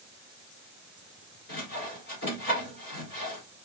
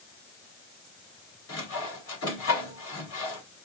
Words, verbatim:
(no speech)